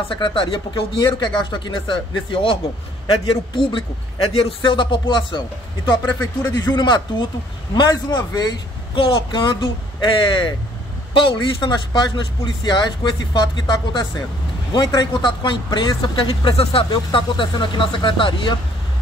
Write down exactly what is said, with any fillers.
a secretaria, porque o dinheiro que é gasto aqui nessa, nesse órgão é dinheiro público, é dinheiro seu da população. Então a Prefeitura de Júnior Matuto, mais uma vez, colocando é, Paulista nas páginas policiais com esse fato que está acontecendo. Vou entrar em contato com a imprensa, porque a gente precisa saber o que está acontecendo aqui na secretaria.